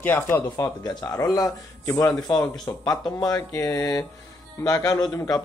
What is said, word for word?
Και αυτό θα το φάω από την κατσαρόλα και μπορώ να τη φάω και στο πάτωμα και να κάνω ό,τι μου καπνίζει.